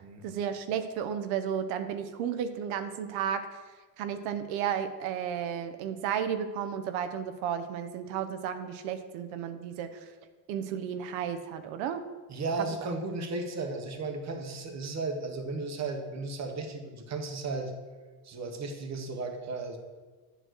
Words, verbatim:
Das ist ja schlecht für uns, weil so dann bin ich hungrig den ganzen Tag, kann ich dann eher äh, Anxiety bekommen und so weiter und so fort. Ich meine, es sind tausend Sachen, die schlecht sind, wenn man diese Insulin-Highs hat, oder? Ja, es kann gut und schlecht sein. Also ich meine, du kannst, es ist halt, also wenn du es halt, wenn du es halt richtig, du kannst es halt so als richtiges, so